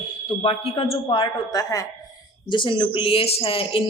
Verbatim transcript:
तो बाकी का जो पार्ट होता है जैसे न्यूक्लियस है, इन